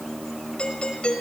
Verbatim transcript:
(no speech)